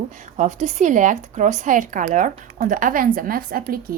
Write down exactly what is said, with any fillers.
have to select crosshair color on the Avenza Maps application.